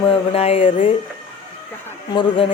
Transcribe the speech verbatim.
Vinayagar, Murugan